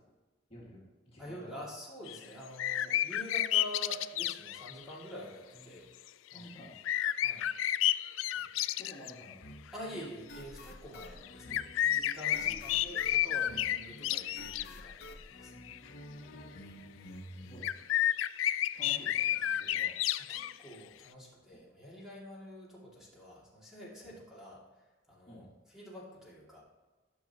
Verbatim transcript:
夜あ夜あそうですね、あの夕方ですね、さんじかんぐらいやってて、さんじかん、はい、ちょっと前かな、あいえいえ、結構前ですね、いちじかんいちじかんで僕はね舞台でじゅうにじかんやってます。結構楽しくて、やりがいのあるところとしては、その生徒からあの、うん、フィードバックというか、